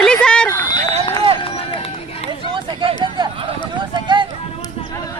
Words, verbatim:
sir